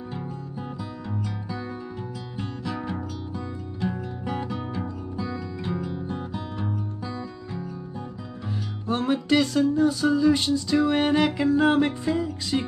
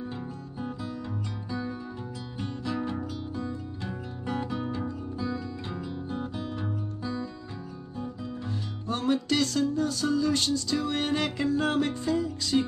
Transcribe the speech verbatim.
Well, medicine, no solutions to an economic fix. You